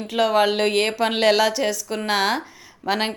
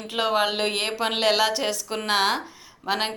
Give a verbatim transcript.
ఇంట్లో వాళ్ళు ఏ పనులు ఎలా చేసుకున్నా మనం